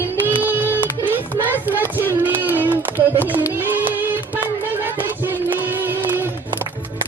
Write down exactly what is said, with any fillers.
Christmas వచ్చింది తెచ్చింది